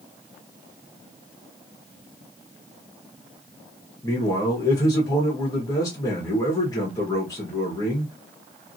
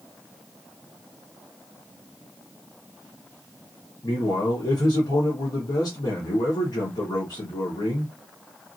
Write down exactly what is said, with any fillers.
Meanwhile, if his opponent were the best man who ever jumped the ropes into a ring,